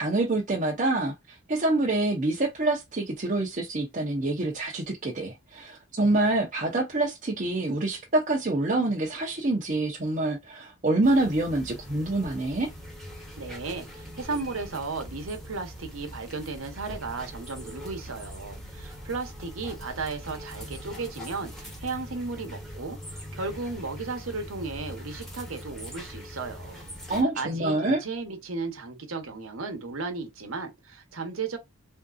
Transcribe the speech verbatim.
장을 볼 때마다 해산물에 미세 플라스틱이 들어있을 수 있다는 얘기를 자주 듣게 돼. 정말 바다 플라스틱이 우리 식탁까지 올라오는 게 사실인지 정말 얼마나 위험한지 궁금하네. 네, 해산물에서 미세 플라스틱이 발견되는 사례가 점점 늘고 있어요. 플라스틱이 바다에서 잘게 쪼개지면 해양 생물이 먹고 결국 먹이사슬을 통해 우리 식탁에도 오를 수 있어요. 어, 아직 정말? 인체에 미치는 장기적 영향은 논란이 있지만 잠재적